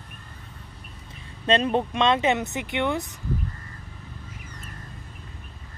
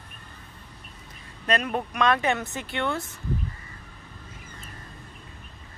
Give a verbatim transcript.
Then bookmarked M C Qs.